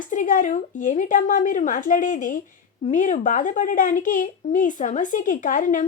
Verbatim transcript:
శాస్త్రి గారు, ఏమిటమ్మా మీరు మాట్లాడేది? మీరు బాధపడడానికి మీ సమస్యకి కారణం